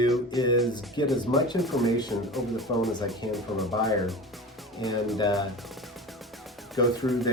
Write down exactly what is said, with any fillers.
do is get as much information over the phone as I can from a buyer and uh, go through their